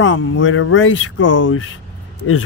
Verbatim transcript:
From where the race goes is